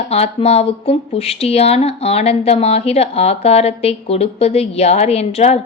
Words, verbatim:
ஆத்மாவுக்கும் புஷ்டியான ஆனந்தமாகிற ஆகாரத்தை கொடுப்பது யார் என்றால்